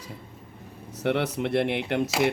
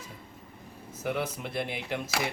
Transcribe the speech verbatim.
સરસ મજાની આઈટમ છે।